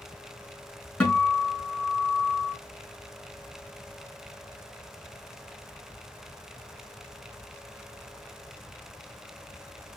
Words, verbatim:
(no speech)